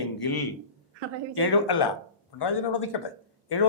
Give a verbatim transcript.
എങ്കിൽ അല്ല പിണറായി വിജയൻ അവിടെ നിൽക്കട്ടെ